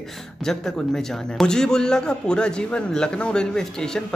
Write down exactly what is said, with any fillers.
जब तक उनमें जान है। मुजीबुल्लाह का पूरा जीवन लखनऊ रेलवे स्टेशन